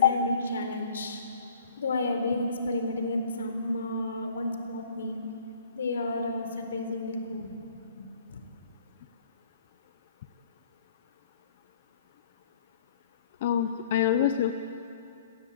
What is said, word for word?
Daily challenge. Though I have been experimenting with some uh, one spot meal, they are uh, surprisingly cool. Oh, I always look